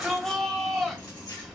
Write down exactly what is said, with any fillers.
Come on!